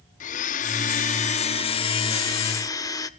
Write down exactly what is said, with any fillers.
(no speech)